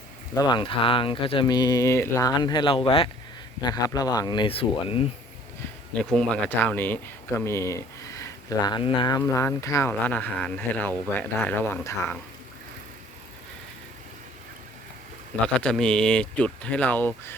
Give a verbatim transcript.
ระหว่างทางก็จะมีร้านให้เราแวะนะครับระหว่างในสวนในคุ้งบางกระเจ้านี้ก็มีร้านน้ำร้านข้าวร้านอาหารให้เราแวะได้ระหว่างทางแล้วก็จะมีจุดให้เรา